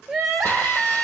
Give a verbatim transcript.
(no speech)